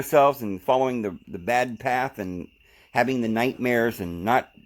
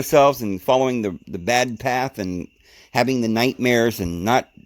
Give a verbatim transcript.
ourselves and following the, the bad path and having the nightmares and not